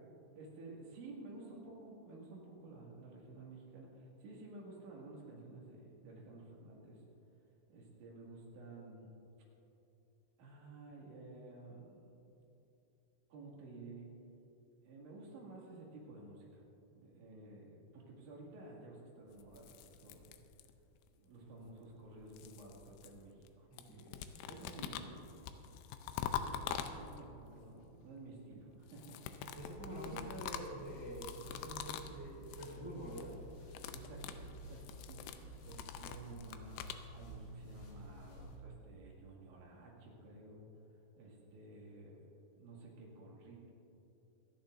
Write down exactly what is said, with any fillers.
Este, sí, me gusta un poco, me gusta un poco la, la regional mexicana. Sí, sí, me gustan algunas canciones de, de Alejandro Fernández. Este, me gustan. Ay, eh, ¿cómo te diré? Eh, me gusta más ese tipo de música. Eh, porque, pues, ahorita ya ves que está de moda los famosos corridos tumbados acá en México. No es mi estilo.